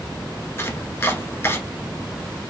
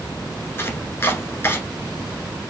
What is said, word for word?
(no speech)